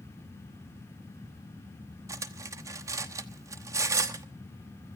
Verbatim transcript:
(no speech)